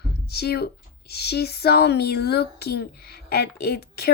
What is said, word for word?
She, she saw me looking at it carefully.